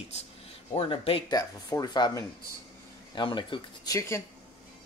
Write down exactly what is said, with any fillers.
We're going to bake that for forty-five minutes. Now I'm going to cook the chicken